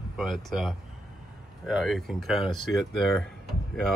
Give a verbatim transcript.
but uh, yeah, you can kind of see it there. Yeah.